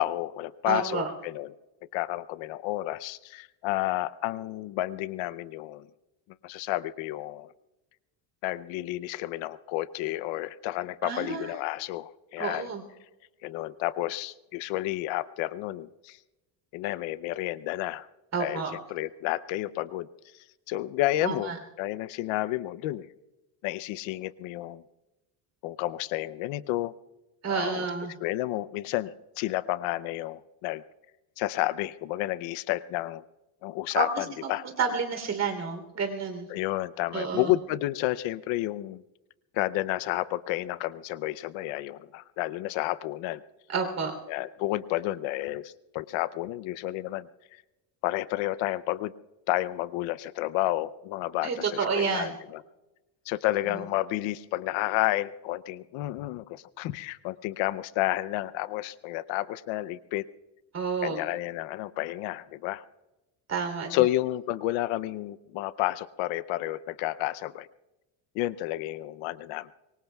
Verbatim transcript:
ako walang pasok, Opo. gano'n. Nagkakaroon kami ng oras. Ah, ang bonding namin yung masasabi ko yung naglilinis kami ng kotse or tsaka nagpapaligo ng Ah, aso, 'yan, oo. gano'n. Tapos usually after no'n, yun na may meryenda na dahil Opo. siyempre lahat kayo pagod. So gaya Oo nga. mo, gaya ng sinabi mo dun, naisisingit mo yung kung kamusta yung ganito, ah, kamusta Oo. eskuwela mo. Minsan sila pa nga na yung nagsasabi, kumbaga nag-i-start ng ng Oo, usapan, kasi 'di ba? komportable na sila 'no, gano'n. Ayun, tama. Oo. Bukod pa dun sa siyempre yung kada nasa hapagkainan kaming sabay-sabay, ah, yung lalo na sa hapunan, Opo. 'yan. Bukod pa dun dahil 'pag sa hapunan usually naman pare-pareho tayong pagod, tayong magulang sa trabaho, mga Ay, bata sa totoo eskuwelahan, 'yan. 'di ba? So, talagang Hmm. mabilis 'pag nakakain konting, "Mm, konting kamustahan lang tapos 'pag natapos na ligpit, Oo. kanya-kanya ng ano, pahinga, 'di ba? Tama So, naman. yung 'pag wala kaming mga pasok pare-pareho at nagkakasabay, yun talaga yung umano namin